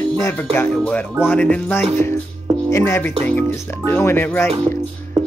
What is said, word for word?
Never got what I wanted in life, and everything, I'm just not doing it right.